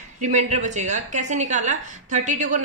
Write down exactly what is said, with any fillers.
Reminder बचेगा। कैसे निकाला, थर्टी टू को